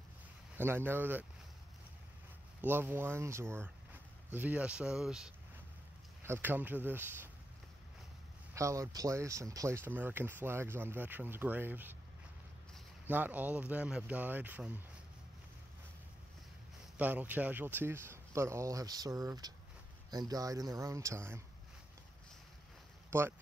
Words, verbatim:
And I know that loved ones or the V S Os have come to this hallowed place and placed American flags on veterans' graves. Not all of them have died from battle casualties, but all have served and died in their own time. But